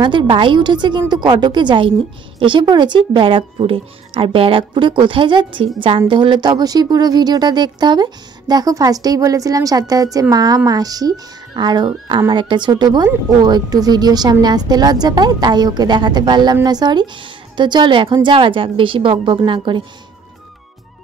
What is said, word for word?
আমাদের বাই উঠেছে কিন্তু কটকে যাইনি, এসে পড়েছি ব্যারাকপুরে। আর ব্যারাকপুরে কোথায় যাচ্ছি জানতে হলে তো অবশ্যই পুরো ভিডিওটা দেখতে হবে। দেখো ফার্স্টেই বলেছিলাম সাথে হচ্ছে মা, মাসি আর আমার একটা ছোট বোন। ও একটু ভিডিওর সামনে আসতে লজ্জা পায়, তাই ওকে দেখাতে পারলাম না, সরি। তো চলো এখন যাওয়া যাক বেশি বক বক না করে।